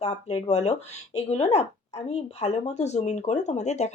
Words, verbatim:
cup plate বলো, এগুলো না আমি ভালো মতো জুম ইন করে তোমাদের দেখা